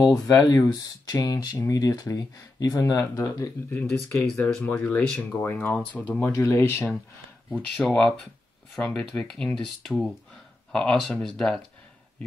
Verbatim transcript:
all values change immediately. Even uh, the, the in this case there's modulation going on, so the modulation would show up from Bitwig in this tool. How awesome is that?